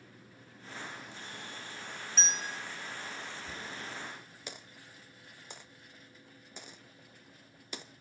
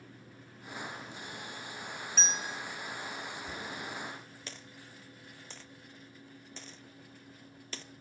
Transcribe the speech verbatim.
(no speech)